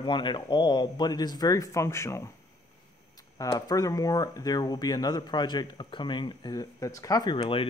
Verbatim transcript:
one at all, but it is very functional. Uh, furthermore, there will be another project upcoming uh, that's coffee related.